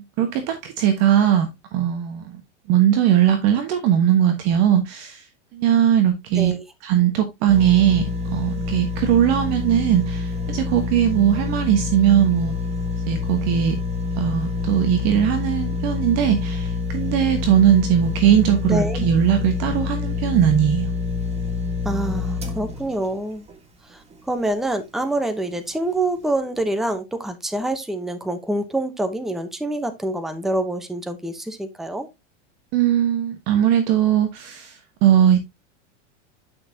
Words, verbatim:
그렇게 딱히 제가 어 먼저 연락을 한 적은 없는 것 같아요. 그냥 이렇게 네. 단톡방에 어 이렇게 글 올라오면은 이제 거기에 뭐 할 말이 있으면 뭐 이제 거기에 어 또 얘기를 하는 편인데 근데 저는 이제 뭐 개인적으로 네. 이렇게 연락을 따로 하는 편은 아니에요. 아 그렇군요. 그러면은 아무래도 이제 친구분들이랑 또 같이 할 수 있는 그런 공통적인 이런 취미 같은 거 만들어 보신 적이 있으실까요? 음 아무래도 어